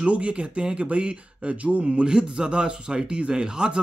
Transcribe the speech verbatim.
लोग ये कहते हैं कि भाई जो मुल्हिद ज़्यादा सोसाइटीज़ हैं, इल्हाद